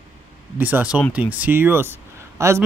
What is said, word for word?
This is something serious. As